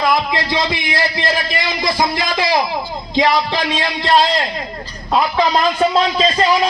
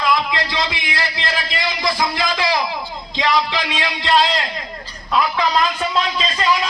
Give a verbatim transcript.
आपके जो भी ये पे रखे हैं उनको समझा दो कि आपका नियम क्या है, आपका मान सम्मान कैसे होना